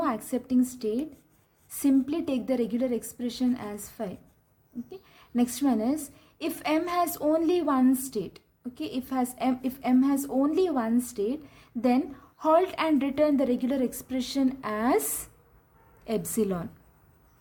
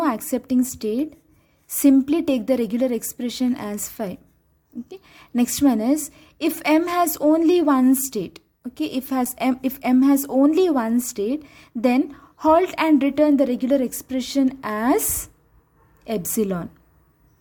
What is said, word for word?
accepting state, simply take the regular expression as five. Okay. Next one is, if M has only one state. Okay. If has M, if M has only one state, then halt and return the regular expression as epsilon.